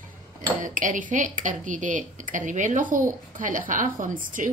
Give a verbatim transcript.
قريفه قرديده قريبه لخو كالخا خمس